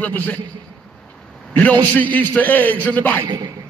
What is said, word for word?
represent. You don't see Easter eggs in the Bible.